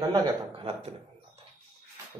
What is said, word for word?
நல்லா கேட்டான் கனத்துல